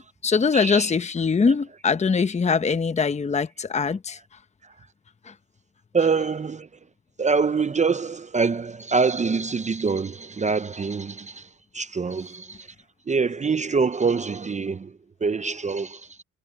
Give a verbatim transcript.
So those are just a few. I don't know if you have any that you like to add. Um, I will just add, add a little bit on that being strong. Yeah, being strong comes with a very strong